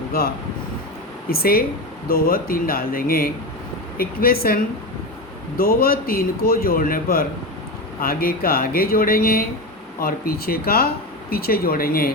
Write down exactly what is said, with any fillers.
होगा। इसे दो व तीन डाल देंगे। इक्वेशन दो व तीन को जोड़ने पर आगे का आगे जोड़ेंगे और पीछे का पीछे जोड़ेंगे।